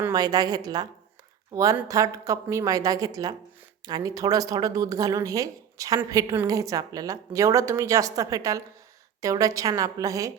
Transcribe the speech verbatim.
मैदा घेतला, one third cup मी मैदा घेतला आणि थोडंच थोडं दूध घालून हे छान फेटून घ्यायचं आपल्याला. जेवढं तुम्ही जास्त फेटाल तेवढं छान आपलं हे